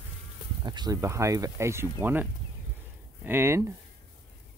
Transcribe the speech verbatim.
actually behave as you want it. And